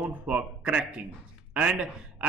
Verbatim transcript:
for cracking. And